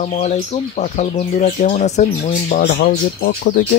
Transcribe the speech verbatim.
আসসালামু আলাইকুম পাখাল বন্ধুরা, কেমন আছেন? মুইন বার্ড হাউসের পক্ষ থেকে